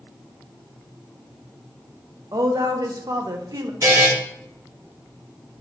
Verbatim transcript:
O thou his father, Philip.